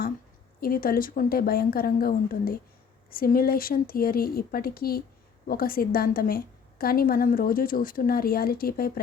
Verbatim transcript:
ఇది తలుచుకుంటే భయంకరంగా ఉంటుంది. సిమ్యులేషన్ థియరీ ఇప్పటికీ ఒక సిద్ధాంతమే. కానీ మనం రోజు చూస్తున్న రియాలిటీపై